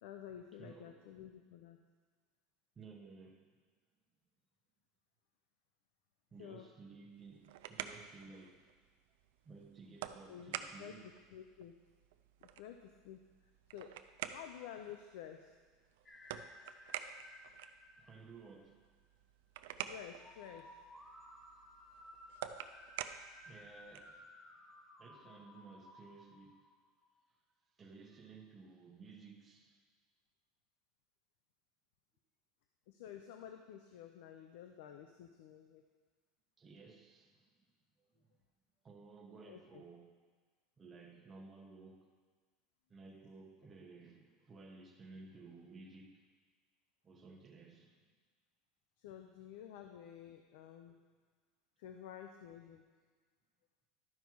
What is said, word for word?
That's why you feel like No, you're too busy for that. no, no, no. So Just living. I don't feel like I need to get up so to you prefer sleep. to sleep in. You prefer to sleep. So how do you handle stress? And do what? Stress, stress. Yeah, I used to handle my stress with listening to music. So if somebody piss you off now, you just go and listen to music. Yes. Or going Okay. for like normal walk, night walk, uh, while listening to music or something else. So do you have a um favorite music?